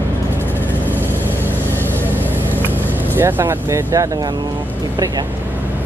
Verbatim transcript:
Ya sangat beda dengan Iprik ya.